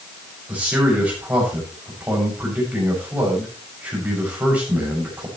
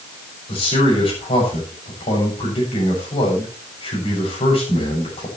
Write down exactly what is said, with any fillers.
Assyria's prophet, upon predicting a flood, should be the first man to